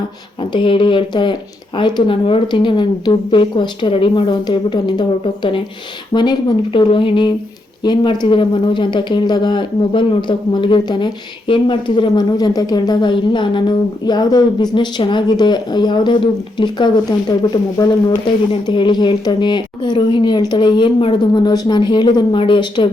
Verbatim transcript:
ಅಂತ ಹೇಳಿ ಹೇಳ್ತಾರೆ. ಆಯಿತು ನಾನು ಹೊರಡ್ತೀನಿ, ನನಗೆ ದುಡ್ಡು ಬೇಕು ಅಷ್ಟೇ, ರೆಡಿ ಮಾಡು ಅಂತ ಹೇಳ್ಬಿಟ್ಟು ಅಲ್ಲಿಂದ ಹೊರಟೋಗ್ತಾನೆ. ಮನೆಗೆ ಬಂದುಬಿಟ್ಟು ರೋಹಿಣಿ ಏನು ಮಾಡ್ತಿದ್ದೀರಾ ಮನೋಜ್ ಅಂತ ಕೇಳಿದಾಗ ಮೊಬೈಲ್ ನೋಡ್ತಾ ಮಲಗಿರ್ತಾನೆ. ಏನು ಮಾಡ್ತಿದ್ದೀರಾ ಮನೋಜ್ ಅಂತ ಕೇಳಿದಾಗ ಇಲ್ಲ ನಾನು ಯಾವುದಾದ್ರು ಬಿಸ್ನೆಸ್ ಚೆನ್ನಾಗಿದೆ, ಯಾವುದಾದ್ರು ಕ್ಲಿಕ್ ಆಗುತ್ತೆ ಅಂತ ಹೇಳ್ಬಿಟ್ಟು ಮೊಬೈಲಲ್ಲಿ ನೋಡ್ತಾ ಇದ್ದೀನಿ ಅಂತ ಹೇಳಿ ಹೇಳ್ತಾನೆ. ಆಗ ರೋಹಿಣಿ ಹೇಳ್ತಾಳೆ ಏನು ಮಾಡೋದು ಮನೋಜ್, ನಾನು ಹೇಳಿದನ್ನು ಮಾಡಿ ಅಷ್ಟೇ,